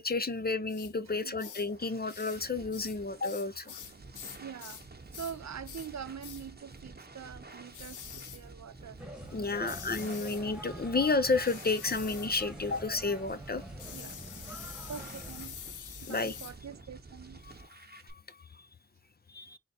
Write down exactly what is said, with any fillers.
Situation where we need to pay for drinking water also, using water also. Yeah. So I think government need to fix the meters with their water. Yeah, and we need to we also should take some initiative to save water. Yeah. Okay then. Bye Bye. for this session.